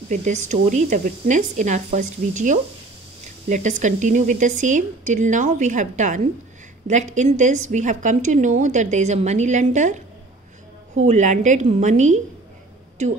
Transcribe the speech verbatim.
with the story The Witness in our first video. Let us continue with the same. Till now we have done that in this we have come to know that there is a money lender who lended money to